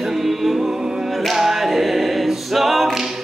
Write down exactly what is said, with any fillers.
The moonlight is so